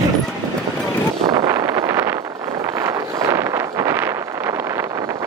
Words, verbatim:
(no speech)